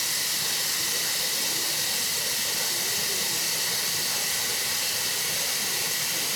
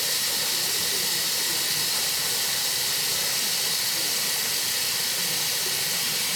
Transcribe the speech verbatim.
(no speech)